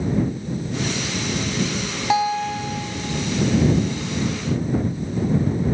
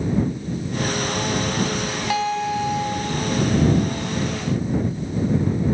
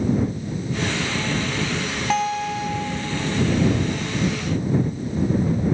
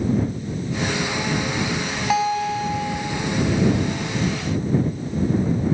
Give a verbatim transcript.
(no speech)